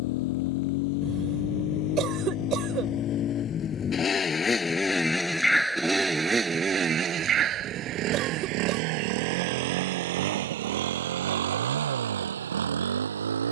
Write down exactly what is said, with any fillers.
(no speech)